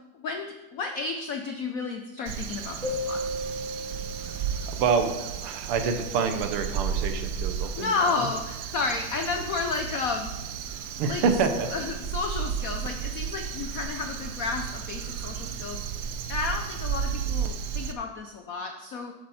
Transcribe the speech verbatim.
When, what age, like, did you really start thinking about this book? Well, identifying whether a conversation feels open or not. No, sorry, I meant more like, um, like s- social skills. Like, it seems like you kind of have a good grasp of basic social skills, and I don't think a lot of people think about this a lot. So,